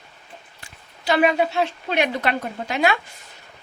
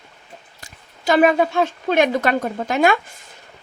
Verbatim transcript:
তো আমরা একটা ফাস্ট ফুডের দোকান করবো, তাই না?